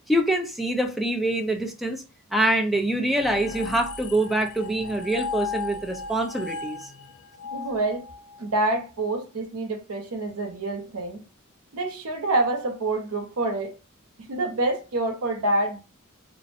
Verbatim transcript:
You can see the freeway in the distance, and you realize you have to go back to being a real person with responsibilities. Well, that post Disney depression is a real thing. They should have a support group for it. The best cure for that